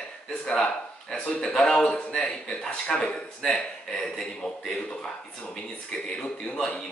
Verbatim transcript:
ですからそういった柄をですね、いっぺん確かめてですね、えー、手に持っているとかいつも身につけているっていうのはいい